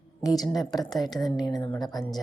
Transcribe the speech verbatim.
ഗേറ്റിൻ്റെ അപ്പുറത്തായിട്ട് തന്നെയാണ് നമ്മുടെ പഞ്ചായത്ത്.